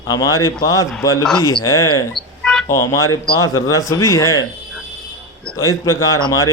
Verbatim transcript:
हमारे पास बल भी है और हमारे पास रस भी है। तो इस प्रकार हमारे